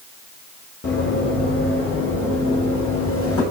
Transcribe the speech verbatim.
(no speech)